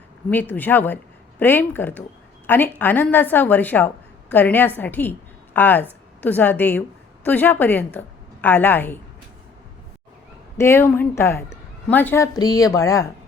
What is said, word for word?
मी तुझ्यावर प्रेम करतो आणि आनंदाचा वर्षाव करण्यासाठी आज तुझा देव तुझ्यापर्यंत आला आहे. देव म्हणतात, माझ्या प्रिय बाळा,